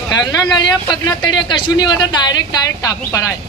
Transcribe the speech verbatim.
ઘરના નળિયા પગના તળિયા કશું નહીં હોતા, ડાયરેક્ટ ડાયરેક્ટ ટાપુ ભરાય.